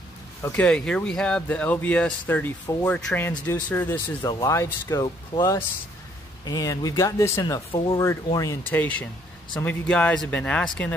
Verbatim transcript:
Okay, here we have the L V S thirty-four transducer. This is the LiveScope Plus, and we've got this in the forward orientation. Some of you guys have been asking